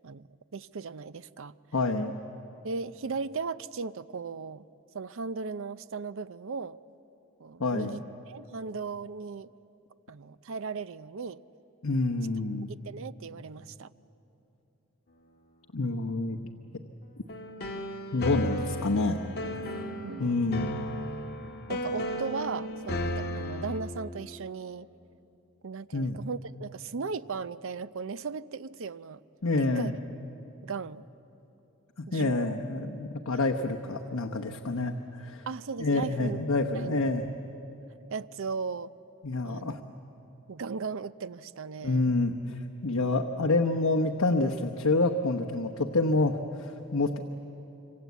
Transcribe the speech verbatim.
あの、で弾くじゃないですか。はい。で、左手はきちんとこう、そのハンドルの下の部分をこう握っはい。て、反動にあの耐えられるように、うーしっかり握ってねっん。て言われました。うーん。どうなんですかね。うん。なんか夫は、その、だあの旦那さんと一緒に、なんていうんですか、本うん。当になんかスナイパーみたいな、こう寝そべって撃つような、えでっかいえ、ガン、ええ、銃を、なんかライフルかなんかですかね。あ、そうです、ライフルええ、ライフル、みたいなえやつを、え、いや、あの、ガンガン撃ってましたね。うん。いや、あれも見たんですよ。中学校の時もとてもモテ、